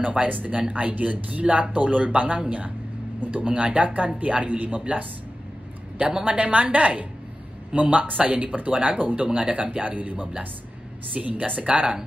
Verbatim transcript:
Coronavirus dengan idea gila tolol bangangnya untuk mengadakan P R U lima belas dan memandai-mandai memaksa Yang di-Pertuan Agong untuk mengadakan P R U lima belas. Sehingga sekarang